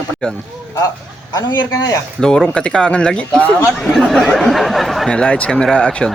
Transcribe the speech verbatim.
Ah, anong year ka na ya? Lorong katikangan lagi. Katikangan. Lights, camera, action.